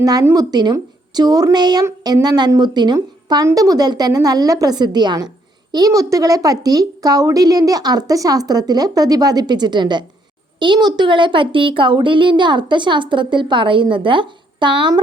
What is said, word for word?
നന്മുത്തിനും ചൂർണേയം എന്ന നന്മുത്തിനും പണ്ട് മുതൽ തന്നെ നല്ല പ്രസിദ്ധിയാണ്. ഈ മുത്തുകളെ പറ്റി കൗടില്യൻ്റെ അർത്ഥശാസ്ത്രത്തിൽ പ്രതിപാദിപ്പിച്ചിട്ടുണ്ട്. ഈ മുത്തുകളെ പറ്റി കൗടില്യൻ്റെ അർത്ഥശാസ്ത്രത്തിൽ പറയുന്നത് താമ്ര